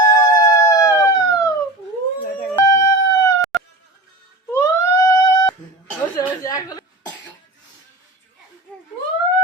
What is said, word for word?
বসে বসে এখন